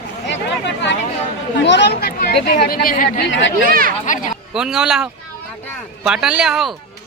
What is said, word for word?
कोण गावला हो? पाटणले आहो.